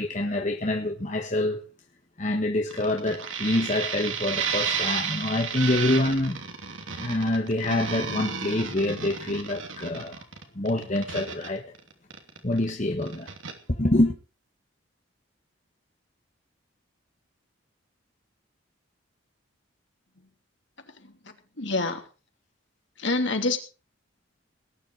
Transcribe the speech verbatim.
I can reconnect with myself and discover that peace I felt for the first time. You know, I think everyone uh, they had that one place where they feel like uh, most themselves, right? What do you say about that? Yeah. And I just